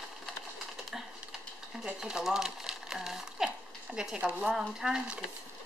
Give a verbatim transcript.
I'm going to take a long, uh, yeah, I'm going to take a long time because